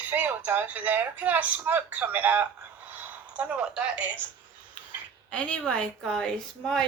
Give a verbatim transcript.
field over there. Look at that smoke coming out. Don't know what that is. Anyway, guys, my